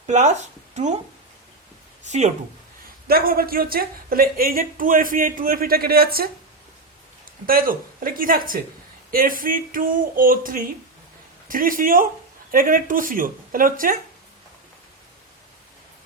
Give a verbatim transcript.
Plus two CO two. দেখো এবার কি হচ্ছে, তাহলে এই যে টু এফি, এই টু এফিটা কেটে যাচ্ছে, তাই তো? তাহলে কি থাকছে, এফি টু ও থ্রি, থ্রি সিও, এখানে টু সিও, তাহলে হচ্ছে